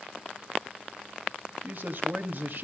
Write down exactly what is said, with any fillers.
He says, where does the